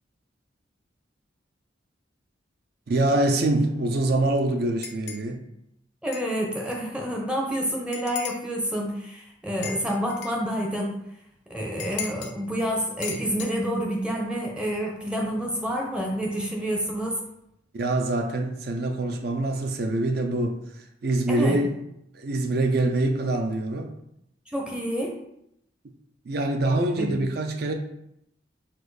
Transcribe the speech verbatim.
Ya Esin, uzun zaman oldu görüşmeyeli. Evet, ne yapıyorsun, neler yapıyorsun? Ee, sen Batman'daydın. Ee, bu yaz e, İzmir'e doğru bir gelme e, planınız var mı? Ne düşünüyorsunuz? Ya zaten seninle konuşmamın asıl sebebi de bu. Evet, İzmir'i İzmir'e gelmeyi planlıyorum. çok iyi. Yani daha önce de birkaç kere